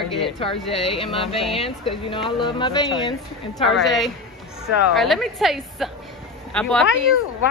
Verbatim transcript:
Get Tarjay in my Vans because you know I love my Vans and Tarjay. Right. So, all right, let me tell you something. I bought why these. You, why